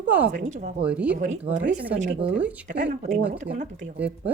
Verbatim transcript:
увагу! Зверніть увагу. Горіх утворився невеличкий отвір. Тепер нам потрібно ротиком надути його.